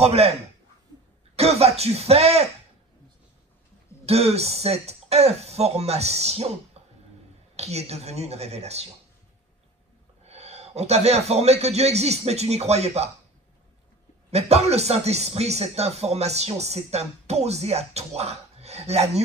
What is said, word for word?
problème. Que vas-tu faire de cette information qui est devenue une révélation? On t'avait informé que Dieu existe, mais tu n'y croyais pas. Mais par le Saint-Esprit, cette information s'est imposée à toi. La nuit